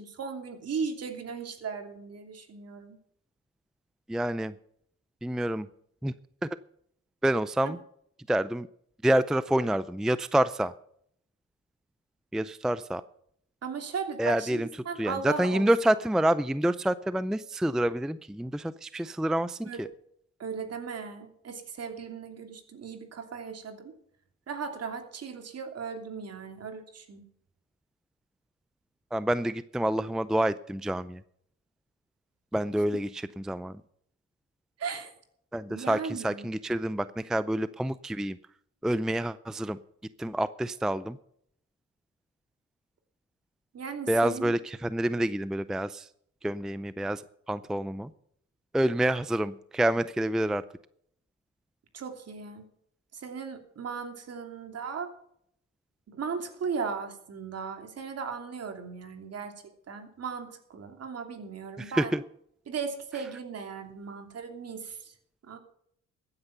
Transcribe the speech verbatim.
Son gün iyice günah işlerdim diye düşünüyorum. Yani, bilmiyorum. Ben olsam giderdim, diğer tarafı oynardım. Ya tutarsa? Ya tutarsa? Ama şöyle, bak Eğer şimdi diyelim sen tuttu yani. Zaten Allah yirmi dört saatim var abi. yirmi dört saatte ben ne sığdırabilirim ki? yirmi dört saatte hiçbir şey sığdıramazsın Öyle ki. öyle deme. Eski sevgilimle görüştüm, iyi bir kafa yaşadım. Rahat rahat chill chill öldüm yani, öyle düşün. Ha, ben de gittim Allah'ıma dua ettim camiye. Ben de öyle geçirdim zamanı. Ben de sakin Yani. sakin geçirdim. Bak ne kadar böyle pamuk gibiyim. Ölmeye hazırım. Gittim abdest aldım. Yani Beyaz böyle senin kefenlerimi de giydim. Böyle beyaz gömleğimi, beyaz pantolonumu. Ölmeye hazırım. Kıyamet gelebilir artık. çok iyi. Senin mantığında mantıklı ya aslında. Seni de anlıyorum yani gerçekten. Mantıklı ama bilmiyorum. Ben bir de eski sevgilimle yerdim mantarı mis. Ah.